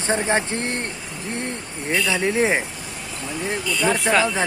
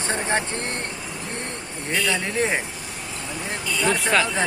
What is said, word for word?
निसर्गाची जी हे झालेली आहे म्हणजे उदार